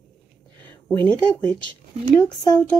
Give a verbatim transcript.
Winnie the Witch looks out of